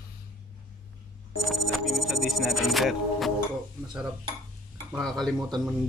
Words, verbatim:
Tapin sa dish natin, sir. Opo, masarap. Makakalimutan man